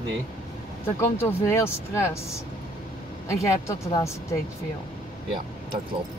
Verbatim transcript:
Nee. Dat komt door veel stress. En jij hebt dat de laatste tijd veel. Ja, dat klopt.